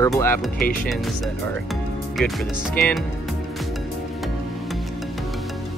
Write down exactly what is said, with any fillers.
herbal applications that are good for the skin.